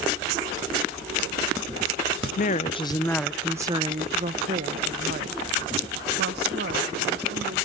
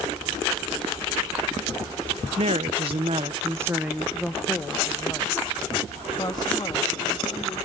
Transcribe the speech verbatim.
Marriage is a matter concerning the whole of life, while celibacy